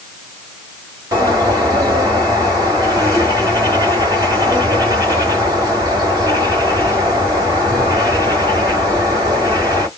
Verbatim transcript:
(no speech)